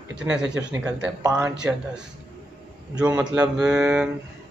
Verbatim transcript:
कितने से चिप्स निकलते हैं? पाँच या दस, जो मतलब